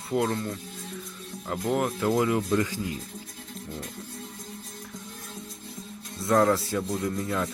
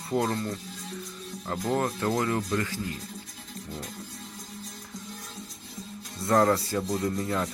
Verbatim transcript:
форму, або теорію брехні. От. Зараз я буду міняти